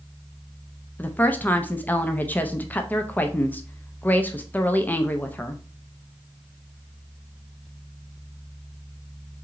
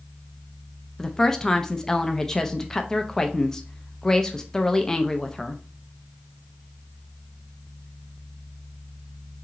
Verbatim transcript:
For the first time since Eleanor had chosen to cut their acquaintance, Grace was thoroughly angry with her.